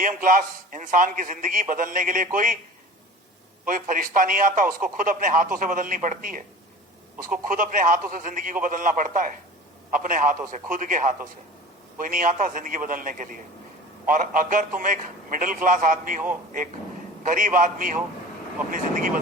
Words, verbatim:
Medium class इंसान की जिंदगी बदलने के लिए कोई कोई फरिश्ता नहीं आता, उसको खुद अपने हाथों से बदलनी पड़ती है। उसको खुद अपने हाथों से जिंदगी को बदलना पड़ता है, अपने हाथों से, खुद के हाथों से। कोई नहीं आता जिंदगी बदलने के लिए। और अगर तुम एक मिडिल क्लास आदमी हो, एक गरीब आदमी हो, तो अपनी जिंदगी